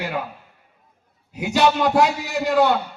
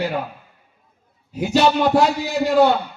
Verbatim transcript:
বেরোন, হিজাব মাথায় দিয়ে বেরোন।